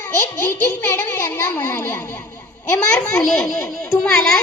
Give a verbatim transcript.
एक British madam त्यांना म्हणाल्या, एम आर फुले, तुम्हाला